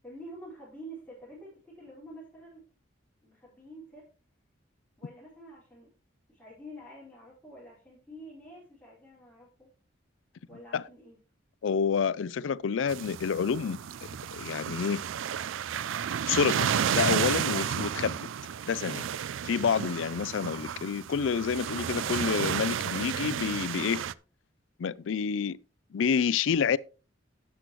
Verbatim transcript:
طب ليه هم مخبيين السر؟ طب انت تفتكر اللي هم مثلا مخبيين سر، ولا مثلا عشان مش عايزين العالم يعرفوا، ولا عشان في ناس مش عايزين يعرفوا، ولا لا عشان ايه؟ هو الفكره كلها ان العلوم يعني ايه صرفت ده اولا واتخبت ده ثانيا. في بعض يعني مثلا اقول لك الكل زي ما تقولي كده كل ملك بيجي بي بايه بي بيشيل عين